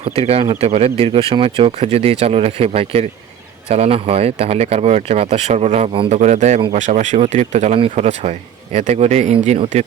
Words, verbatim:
ক্ষতির কারণ হতে পারে। দীর্ঘ সময় চোখ যদি চালু রেখে বাইকের চালানো হয় তাহলে কার্বোরেটরে বাতাস সরবরাহ বন্ধ করে দেয় এবং পাশাপাশি অতিরিক্ত জ্বালানি খরচ হয়। এতে করে ইঞ্জিন অতিরিক্ত